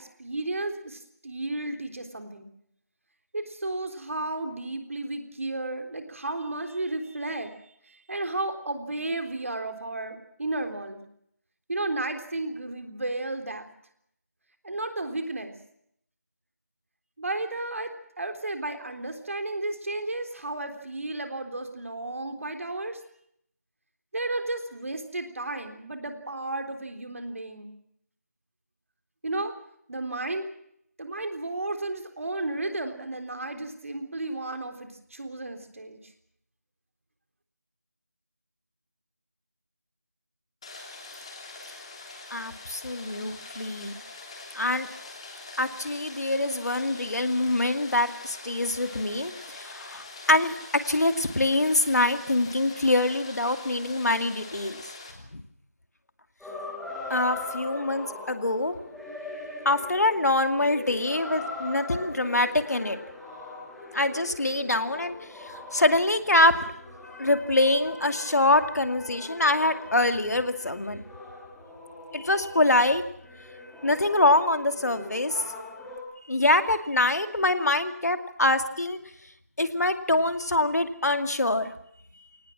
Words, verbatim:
Experience still teaches something. It shows how deeply we care, like how much we reflect, and how aware we are of our inner world. You know, night sing reveal depth and not the weakness. By the, I, I would say, by understanding these changes, how I feel about those long, quiet hours, they're not just wasted time, but the part of a human being. You know, the mind, the mind works on its own rhythm, and the night is simply one of its chosen stage. Absolutely. And actually, there is one real moment that stays with me and actually explains night thinking clearly without needing many details. A few months ago, after a normal day with nothing dramatic in it, I just lay down and suddenly kept replaying a short conversation I had earlier with someone. It was polite, nothing wrong on the surface, yet at night my mind kept asking if my tone sounded unsure.